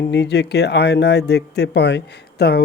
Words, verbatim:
নিজেকে আয়নায় দেখতে পায় তা